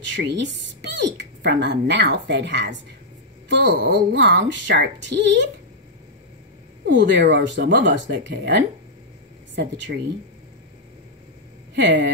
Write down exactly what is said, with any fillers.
trees speak from a mouth that has full, long, sharp teeth? Well, there are some of us that can, said the tree. Hey.